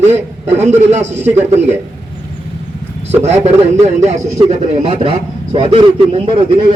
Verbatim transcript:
ಅಲ್ಹಮ್ದುಲಿಲ್ಲಾಹ್ ಸೃಷ್ಟಿಕರ್ತನಿಗೆ so ಭಯ ಪಡೆದ ಒಂದೇ ಒಂದೇ ಆ ಸೃಷ್ಟಿಕರ್ತನಿಗೆ ಮಾತ್ರ. ಸೊ ಅದೇ ರೀತಿ ಮುಂಬರುವ ದಿನಗಳಲ್ಲಿ